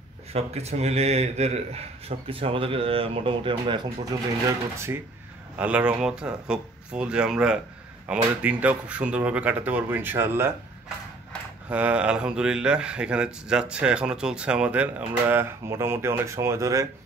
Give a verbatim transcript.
সব কিছু মিলে এদের সব কিছু আমাদের মোটামুটি আমরা এখন পর্যন্ত এনজয় করছি। আল্লাহর রহমত, হোপফুল যে আমরা আমাদের দিনটাও খুব সুন্দরভাবে কাটাতে পারবো ইনশাআল্লাহ। আলহামদুলিল্লাহ, এখানে যাচ্ছে, এখনও চলছে আমাদের। আমরা মোটামুটি অনেক সময় ধরে